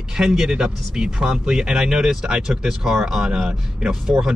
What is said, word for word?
can get it up to speed promptly. And I noticed I took this car on a, you know, four hundred